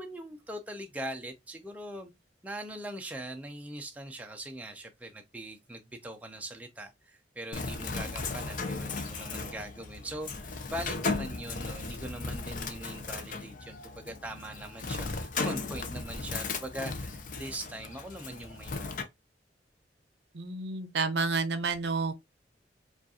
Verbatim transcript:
naman yung totally galit, siguro naano lang siya, naiinis lang siya kasi nga siyempre nagbi nagbitaw ka ng salita pero hindi mo gagampanan, 'di ba? Hindi mo naman gagawin. So, valid naman 'yun, 'no? Hindi ko naman din ini-invalidate 'yun. Kumbaga tama naman siya. On point naman siya. Kumbaga this time ako naman yung may mali. Hmm, tama nga naman 'no.